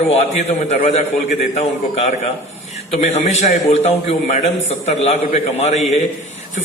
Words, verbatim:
वो आती है तो मैं दरवाजा खोल के देता हूं उनको कार का, तो मैं हमेशा ये बोलता हूं कि वो मैडम सत्तर लाख रुपए कमा रही है,